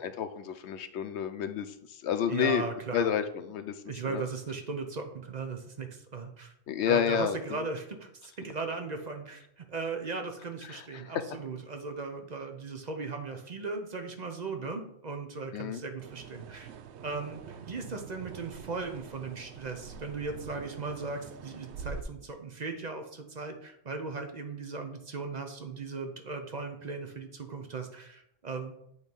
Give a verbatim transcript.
Eintauchen so für 'ne Stunde mindestens. Also, ne, Ja, zwei, klar. drei Stunden Ich mindestens, meine, ne? das ist 'ne Stunde zocken, klar, das ist nix. Äh, Ja, da da hast ja. du grade hast du grade angefangen. Äh, ja, das kann ich verstehen, absolut. Also, da da dieses Hobby haben ja viele, sage ich mal so, ne, und, äh, kann ich Mhm. sehr gut verstehen. Ähm, wie ist das denn mit den Folgen von dem Stress, wenn du jetzt, sage ich mal, sagst, die Zeit zum Zocken fehlt ja auch zurzeit, weil du halt eben diese Ambitionen hast und diese t äh, tollen Pläne für die Zukunft hast. Ähm